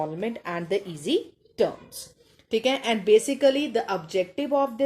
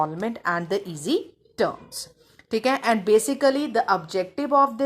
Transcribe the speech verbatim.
installment and the easy terms. ठीक है, and basically the objective of this